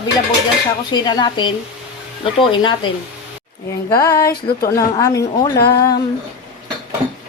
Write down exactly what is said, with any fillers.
Bilabog dyan sa kusina natin. Lutuin natin. Ayan guys, luto na ang aming ulam.